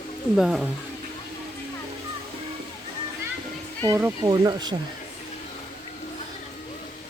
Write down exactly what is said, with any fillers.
Diba, oh. Puro puno siya.